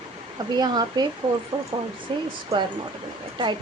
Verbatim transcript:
अब यहाँ पे फोर फोर कॉर्ड से स्क्वायर नॉट बनेगा। टाइट